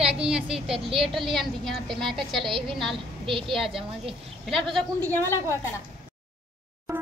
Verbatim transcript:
ਪੈ ਗਈ ਅਸੀਂ ਤੇ ਲੇਟ ਲਿਆਂਦੀਆਂ ਤੇ ਮੈਂ ਕਿਹਾ ਚਲ ਇਹ ਵੀ ਨਾਲ ਦੇ ਕੇ ਆ ਜਾਵਾਂਗੇ। ਫਿਲਹਾਲ ਬਸ ਕੁੰਡੀਆਂ ਵਾਲਾ ਖਵਾ ਕਰਾ